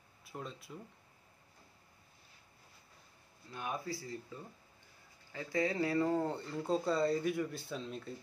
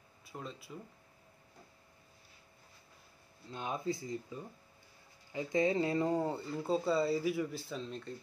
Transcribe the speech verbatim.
చూడొచ్చు. నా ఆఫీస్ ఇది. ఇప్పుడు అయితే నేను ఇంకొక ఇది చూపిస్తాను మీకు.